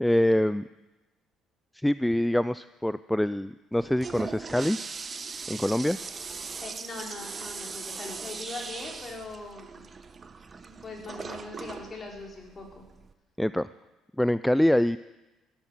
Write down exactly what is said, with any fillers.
Eh, sí, viví, digamos, por, por el, no sé si conoces Cali, en Colombia. Eh, no, no, no, no soy de Cali. Soy de Ibagué, pero pues más o menos digamos que lo asocio un poco. Epa. Bueno, en Cali hay